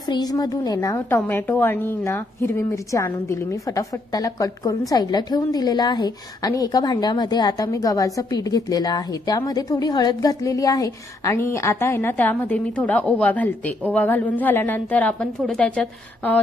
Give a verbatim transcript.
Fridge मधून आहे ना टोमॅटो आणि ना हिरवी मिरची आणून दिली मी, फटाफट त्याला कट करून साईडला ठेवून दिलेला आहे। आणि एका भांड्यामध्ये आता मी गव्हाचं पीठ घेतलेलं आहे, त्यामध्ये थोडी हळद घातलेली आहे आणि आता आहे ना त्यामध्ये मी थोडा ओवा घालते। ओवा घालून झाल्यानंतर आपण थोडं त्याच्यात